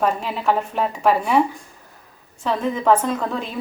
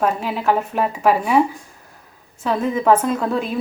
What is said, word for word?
பாருங்கள் என்ன கலர்ஃபுல்லாக இருக்குது பாருங்கள். ஸோ வந்து இது பசங்களுக்கு வந்து ஒரு ஈவினிங்